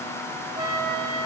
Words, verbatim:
(no speech)